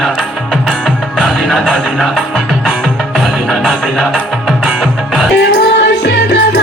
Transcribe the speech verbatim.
Dalina, dalina, dalina, dalina.